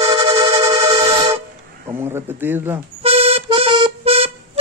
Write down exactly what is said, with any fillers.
Vamos a repetirla.